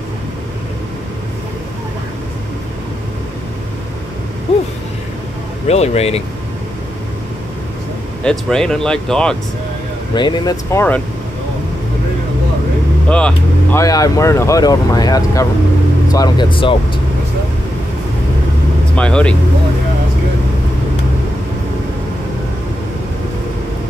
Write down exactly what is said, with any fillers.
Whew. Really raining. It's raining like dogs. Yeah, yeah. Raining, it's pouring. Oh, oh yeah, I'm wearing a hood over my head to cover so I don't get soaked. What's that? It's my hoodie. Oh yeah, that's good.